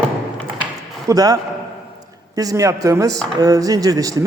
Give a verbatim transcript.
Bu da bizim yaptığımız e, zincir dişlimiz.